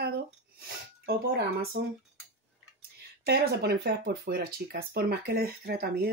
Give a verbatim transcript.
o por Amazon. Pero se ponen feas por fuera, chicas. Por más que les tratamiento